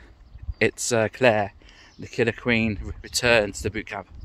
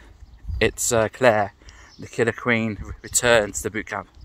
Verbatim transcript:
It's uh, Claire, the Killer Queen, returns to the boot camp.